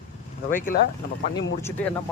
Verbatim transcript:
அந்த வெஹிக்கிளை நம்ம பண்ணி முடிச்சுட்டு என்ன